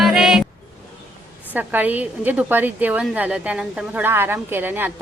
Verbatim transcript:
सकाळी म्हणजे दुपारी जेवण झालं, त्यानंतर मग थोडा आराम केला आणि आता